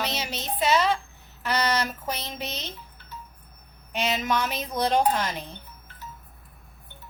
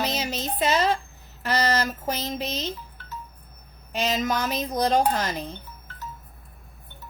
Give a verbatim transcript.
Mommy and Misa, um, Queen Bee, and Mommy's Little Honey.